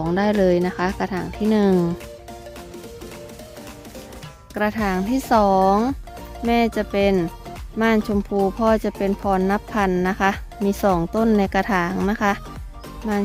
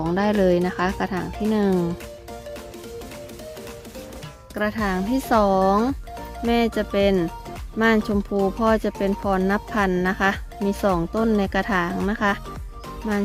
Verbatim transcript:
ได้เลยนะคะกระถางที่หนึ่งกระถางที่สองแม่จะเป็นม่านชมพูพ่อจะเป็นพรนับพันนะคะมีสองต้นในกระถางนะคะ